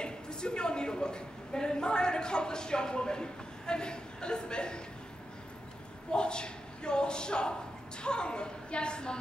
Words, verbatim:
Resume your needlework. You're an admired and accomplished young woman. And, Elizabeth, watch your sharp tongue. Yes, Mama.